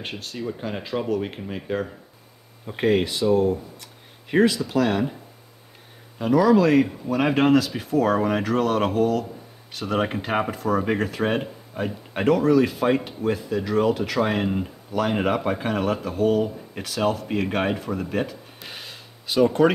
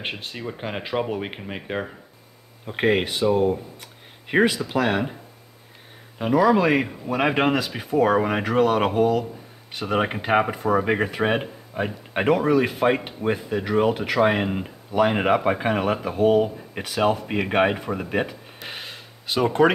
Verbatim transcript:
and see what kind of trouble we can make there. Okay, so here's the plan. Now normally when I've done this before, when I drill out a hole so that I can tap it for a bigger thread, I, I don't really fight with the drill to try and line it up. I kind of let the hole itself be a guide for the bit. So according